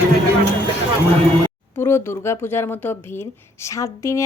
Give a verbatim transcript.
পুরো দুর্গাপূজার মতো ভিড়। সাত দিনে